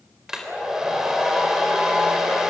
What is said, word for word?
(no speech)